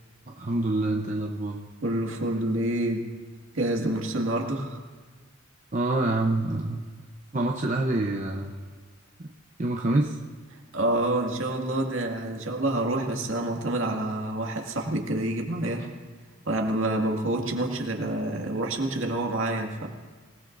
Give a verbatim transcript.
الحمد لله، انت ايه الاخبار؟ كله فل. ايه جاهز لماتش النهارده؟ اه يا عم، اسمع ماتش الاهلي آه، يوم الخميس. اه، ان شاء الله. ده ان شاء الله هروح، بس انا معتمد على واحد صاحبي كده يجي معايا. ما ما ما بفوتش ماتش غير ما بروحش ماتش غير هو معايا.